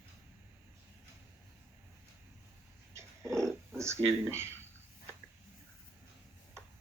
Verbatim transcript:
Let's get it.